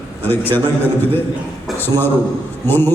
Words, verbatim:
ನನಗೆ ಚೆನ್ನಾಗಿ ನೆನಪಿದೆ. ಸುಮಾರು ಮುನ್ನೂರು